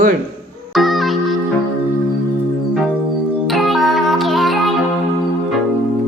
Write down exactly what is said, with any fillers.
Good.